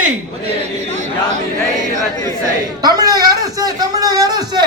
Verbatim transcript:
தமிழக அரசு தமிழக அரசு